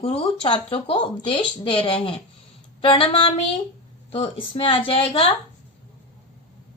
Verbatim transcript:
गुरु छात्रों को उपदेश दे रहे हैं। प्रणमामि, तो इसमें आ जाएगा